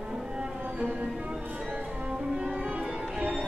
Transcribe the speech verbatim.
(no speech)